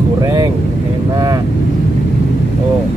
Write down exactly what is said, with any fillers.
goreng enak. Oh